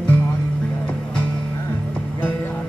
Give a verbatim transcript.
(no speech)